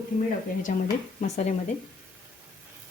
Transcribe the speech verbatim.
मेथी मिळवते ह्याच्यामध्ये मसाल्यामध्ये.